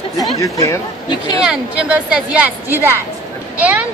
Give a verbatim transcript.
You, you can? You, you can. can. Jimbo says yes, do that. And